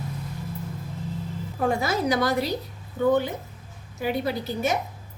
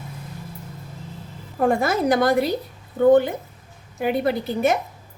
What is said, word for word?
அவ்வளோதான். இந்த மாதிரி ரோலு ரெடி பண்ணிக்கிங்க.